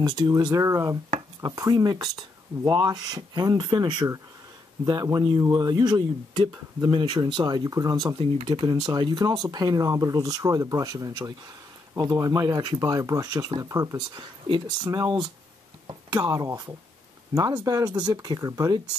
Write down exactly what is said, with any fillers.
do is they're a, a pre-mixed wash and finisher that when you, uh, usually you dip the miniature inside, you put it on something, you dip it inside. You can also paint it on, but it'll destroy the brush eventually. Although I might actually buy a brush just for that purpose. It smells god-awful. Not as bad as the Zip Kicker, but it's